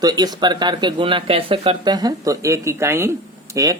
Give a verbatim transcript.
तो इस प्रकार के गुना कैसे करते हैं, तो एक इकाई एक